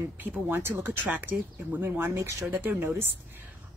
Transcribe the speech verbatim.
People want to look attractive, and women want to make sure that they're noticed.